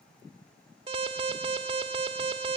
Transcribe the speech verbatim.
(no speech)